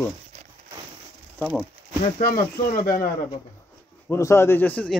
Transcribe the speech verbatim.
Tamam. Ha, tamam, sonra beni ara baba. Bunu sadece siz